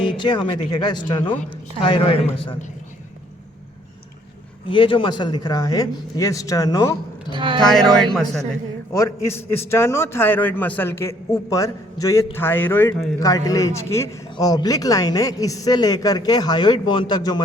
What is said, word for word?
नीचे हमें दिखेगा स्टर्नोथायरॉइड मसल। ये जो मसल दिख रहा है ये स्टर्नोथायरॉइड मसल है, और इस स्टर्नोथायरॉइड मसल के ऊपर जो ये थायरॉइड कार्टिलेज की ऑब्लिक लाइन है, इससे लेकर के हायोइड बोन तक जो